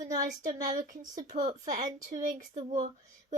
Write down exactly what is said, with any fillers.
organised American support for entering the war,